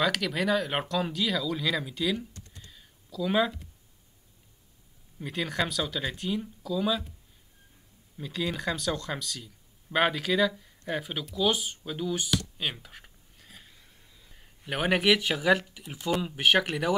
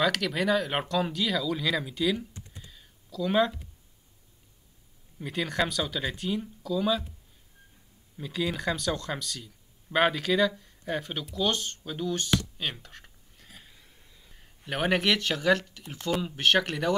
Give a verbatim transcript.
وهكتب هنا الارقام دي، هقول هنا ميتين كوما ميتين خمسة وتلاتين كوما ميتين خمسة وخمسين. بعد كده اقفل القوس وادوس انتر. لو انا جيت شغلت الفورم بالشكل دوت